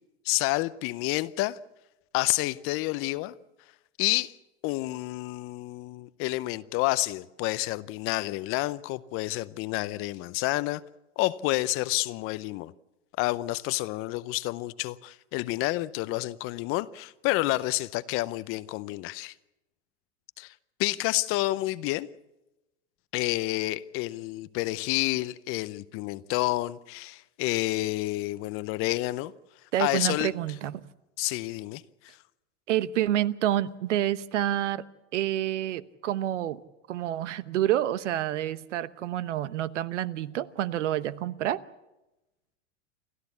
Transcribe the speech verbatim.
sal, pimienta, aceite de oliva y un elemento ácido. Puede ser vinagre blanco, puede ser vinagre de manzana o puede ser zumo de limón. A algunas personas no les gusta mucho el vinagre, entonces lo hacen con limón, pero la receta queda muy bien con vinagre. Picas todo muy bien, eh, el perejil, el pimentón, eh, bueno, el orégano. Te A hago eso, una le- pregunta. sí, dime. ¿El pimentón debe estar eh, como, como duro? O sea, debe estar como no, no tan blandito cuando lo vaya a comprar.